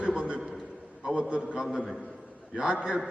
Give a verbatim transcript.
ಬಂದಿತ್ತು ಅವತ್ತಿನ ಕಾಲದಲ್ಲಿ. ಯಾಕೆ